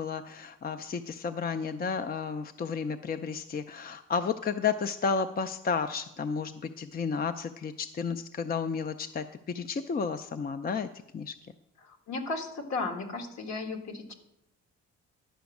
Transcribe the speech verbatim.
было а, все эти собрания, да, а, в то время приобрести. А вот когда ты стала постарше, там, может быть, и двенадцать лет, четырнадцать, когда умела читать, ты перечитывала сама, да, эти книжки? Мне кажется, да. Мне кажется, я ее перечитывала